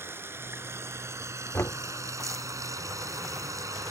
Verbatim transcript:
(no speech)